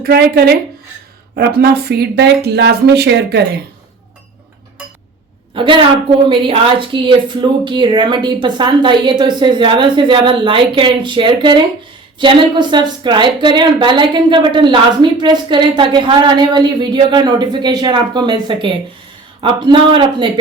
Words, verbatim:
Try करें और अपना फीडबैक लाजमी शेयर करें। अगर आपको मेरी आज की ये फ्लू की रेमेडी पसंद आई है तो इसे ज़्यादा से ज़्यादा लाइक एंड शेयर करें, चैनल को सब्सक्राइब करें और बेल आइकन का बटन लाजमी प्रेस करें ताकि हर आने वाली वीडियो का नोटिफिकेशन आपको मिल सके। अपना और अपने